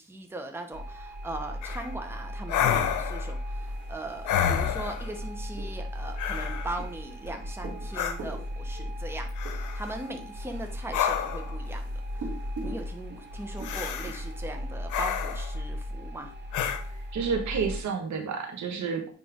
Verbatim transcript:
西的那种呃餐馆啊，他们是说呃，比如说一个星期呃可能包你两三天的伙食这样，他们每一天的菜色都会不一样的。你有听听说过类似这样的包伙食服务吗？就是配送对吧？就是